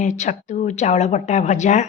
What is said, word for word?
ଛତୁ ଚାଉଳ ବଟା ଭଜା